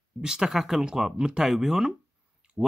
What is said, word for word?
ቢስተካከል እንኳን መታዩ ቢሆንም